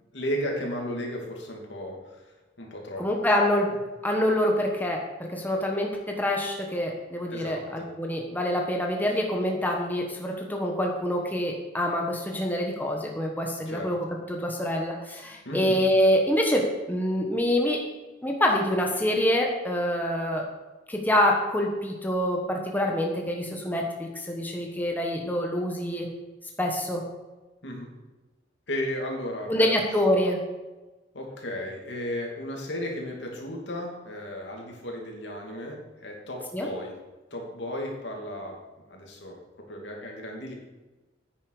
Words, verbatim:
Lega, chiamarlo lega forse è un po' un po' troppo. Comunque hanno il hanno il loro perché, perché sono talmente trash che, devo dire, Esatto. alcuni vale la pena vederli e commentarli, soprattutto con qualcuno che ama questo genere di cose, come può essere, da quello che ho Certo. capito, tua sorella. Mh-mh. Ehm, invece, mhmm, mi mi mi parli di una serie, uhm, che ti ha colpito particolarmente, che hai visto su Netflix, dicevi che l'hai lo lo usi spesso. Mh-mh. Ehm, allora, Con degli beh attori. Okay, ehm, una serie che mi è piaciuta, ehm, al di fuori degli anime, è Top Sì. Boy. Top Boy parla adesso proprio a gra a grandi li